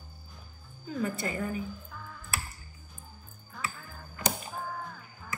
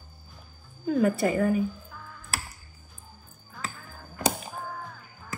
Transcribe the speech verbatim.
Mật chảy ra này.